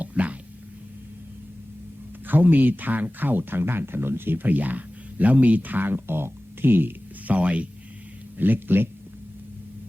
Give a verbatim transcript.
ออกได้เขามีทางเข้าทางด้านถนนศรีพระยาแล้วมีทางออกที่ซอยเล็กๆ